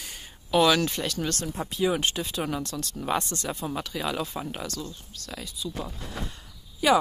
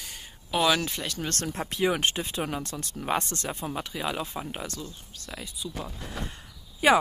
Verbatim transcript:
Und vielleicht ein bisschen Papier und Stifte und ansonsten war es das ja vom Materialaufwand, also ist ja echt super. Ja.